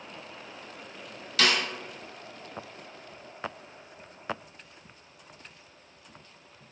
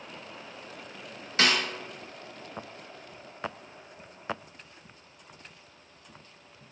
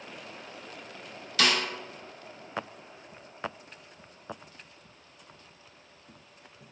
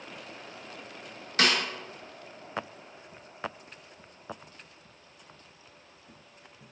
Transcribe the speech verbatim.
(no speech)